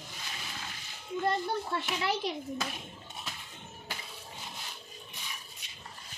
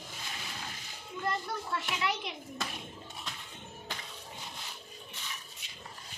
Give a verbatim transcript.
পুরো একদম খসাটাই কেটে দিল।